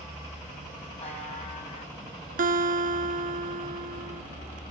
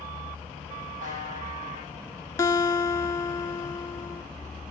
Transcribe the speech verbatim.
(no speech)